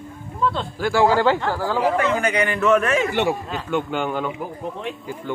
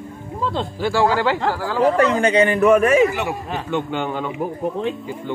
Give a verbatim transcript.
Ulit ako ka na ba? Tayo mo na kainin doon eh. Itlog ng ano? Itlog.